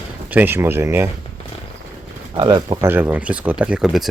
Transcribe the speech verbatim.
Część może nie, ale pokażę Wam wszystko tak jak obiecałem.